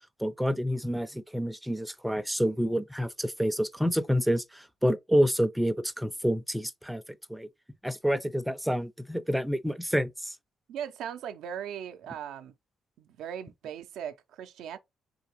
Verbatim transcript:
But God in his mercy came as Jesus Christ, so we wouldn't have to face those consequences, but also be able to conform to his perfect way. As poetic as that sound, did that make much sense? Yeah, it sounds like very, um, very basic Christian